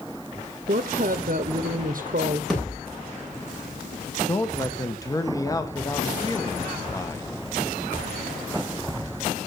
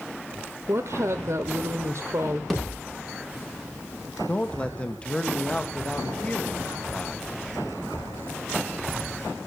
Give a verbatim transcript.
Don't tell him that William is false. Don't let them turn me out without hearing this time.